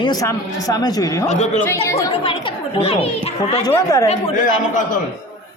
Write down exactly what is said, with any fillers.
અહીંયા સામે જોઈ રહ્યો ફોટો ફોટો જોવા તારે